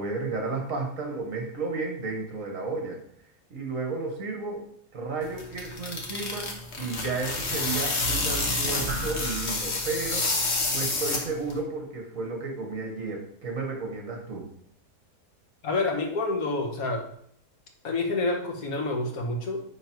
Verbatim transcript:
Voy a agregar a las pastas, lo mezclo bien dentro de la olla y luego lo sirvo, rayo queso encima y ya eso sería un almuerzo lindo, pero no estoy seguro porque fue lo que comí ayer. ¿Qué me recomiendas tú? A ver, a mí cuando, o sea, a mí en general cocinar me gusta mucho.